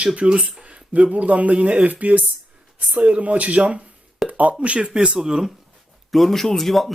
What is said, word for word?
yapıyoruz ve buradan da yine F P S sayarımı açacağım. altmış F P S alıyorum. Görmüş olduğunuz gibi altmış